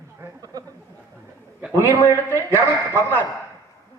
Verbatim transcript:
உயிர்மை எழுத்து இருநூத்தி பதினாறு